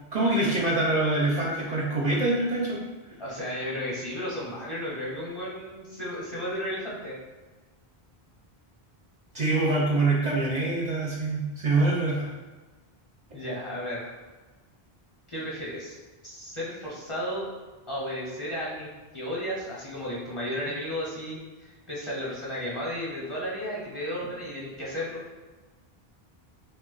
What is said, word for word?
¿Cómo crees que matan a los elefantes con escopeta y Pikachu? O sea, yo creo que sí, pero son varios, no creo que un buen se, se mate un elefante. Sí, pues van como en el camioneta, así. Sí, no es verdad. Ya, a ver, ¿qué prefieres? ¿Ser forzado a obedecer a alguien que odias, así como que tu mayor enemigo, así, pese a la persona que más de, de toda la vida, que te dé orden y tienes que hacerlo?